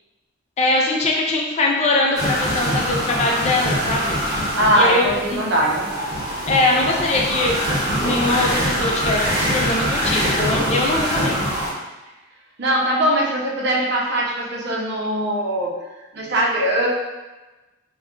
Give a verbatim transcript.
É, eu sentia que eu tinha que ficar implorando pra pessoa fazer o trabalho dela, sabe? E Ah, aí é, aí eu, não dá, né? é, eu não gostaria que nenhuma outra pessoa tivesse esse problema contigo. Eu, eu não gostaria. Não, tá bom, mas se você puder me passar, tipo, as pessoas no, no Instagram,